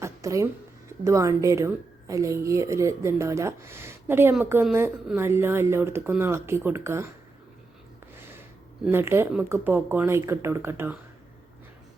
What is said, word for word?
അത്രയും ഇത് വേണ്ടി വരും, അല്ലെങ്കിൽ ഒരു ഇതുണ്ടാവില്ല. എന്നിട്ട് നമുക്കൊന്ന് നല്ല എല്ലായിടത്തേക്കും ഒന്ന് ഇളക്കി കൊടുക്കുക. എന്നിട്ട് നമുക്ക് പോപ്കോൺ അതിലേക്ക് ഇട്ട് കൊടുക്കാം കേട്ടോ.